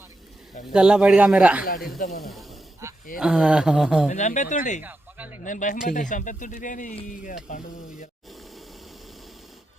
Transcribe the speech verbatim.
गला बैठ गया मेरा